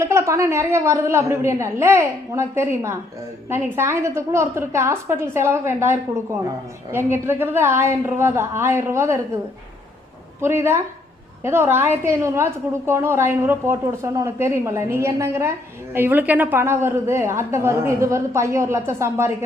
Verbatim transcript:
இதுக்குள்ள பணம் நிறைய வருதுல்ல அப்படி இப்படின்னால உனக்கு தெரியுமா நான் இன்னைக்கு சாயந்தரத்துக்குள்ள ஒருத்தருக்கு ஹாஸ்பிட்டல் செலவுக்கு ரெண்டாயிரம் கொடுக்கணும். எங்கிட்ட இருக்கிறது ஆயிரம் ரூபா தான் ஆயிரம் ரூபா தான் இருக்குது. புரியுதா? ஏதோ ஒரு ஆயிரத்தி ஐநூறுவாச்சு கொடுக்கணும், ஒரு ஐநூறுரூவா போட்டு விட சொன்ன உனக்கு தெரியுமில்ல. நீ என்னங்கிற இவளுக்கு என்ன பணம் வருது, அந்த வருது இது வருது, பையன் ஒரு லட்சம் சம்பாதிக்கிற